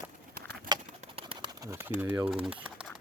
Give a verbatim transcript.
Evet, yine yavrumuz